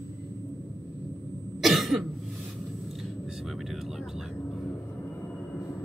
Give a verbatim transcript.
This is where we do the loop to loop.